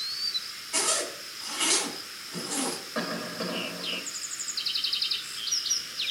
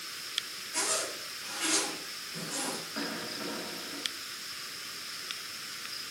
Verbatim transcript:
(no speech)